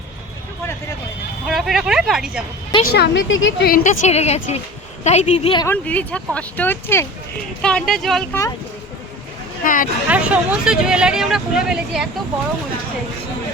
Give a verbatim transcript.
ঘোরাফেরা করে বাড়ি যাবো। সামনে থেকে ট্রেনটা ছেড়ে গেছে, তাই দিদি এখন দিদির যা কষ্ট হচ্ছে, ঠান্ডা জল খা। হ্যাঁ, আর সমস্ত জুয়েলারি আমরা খুলে ফেলেছি, এত গরম হচ্ছে।